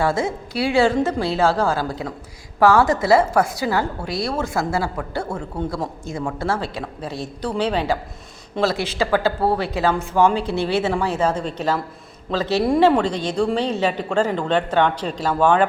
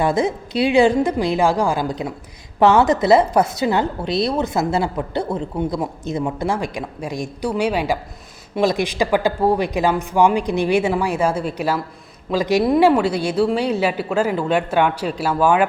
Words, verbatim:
அதாவது கீழிருந்து மேலாக ஆரம்பிக்கணும். பாதத்தில் ஃபஸ்ட்டு நாள் ஒரே ஒரு சந்தனப்பொட்டு, ஒரு குங்குமம், இது மட்டும்தான் வைக்கணும், வேறு எதுவுமே வேண்டாம். உங்களுக்கு இஷ்டப்பட்ட பூ வைக்கலாம், சுவாமிக்கு நிவேதனமாக ஏதாவது வைக்கலாம், உங்களுக்கு என்ன முடியுது, எதுவுமே இல்லாட்டி கூட ரெண்டு உலர் திராட்சை வைக்கலாம், வாழை